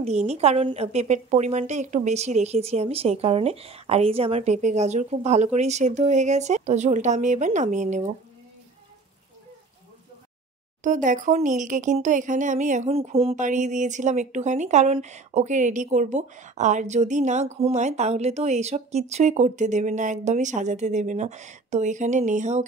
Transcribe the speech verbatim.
দিইনি, কারণ পেঁপের পরিমাণটা একটু বেশি রেখেছি আমি, সেই কারণে। আর এই যে আমার পেঁপে গাজর খুব ভালো করেই সেদ্ধ হয়ে গেছে, তো ঝোলটা আমি এবার নামিয়ে নেব। তো দেখো নীলকে কিন্তু এখানে আমি এখন ঘুম পাড়িয়ে দিয়েছিলাম একটুখানি, কারণ ওকে রেডি করব। আর যদি না ঘুমায় তাহলে তো এইসব কিচ্ছুই করতে দেবে না, একদমই সাজাতে দেবে না। তো এখানে নেহাও